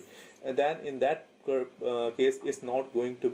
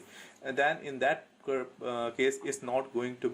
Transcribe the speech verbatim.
and then in that uh, case it's not going to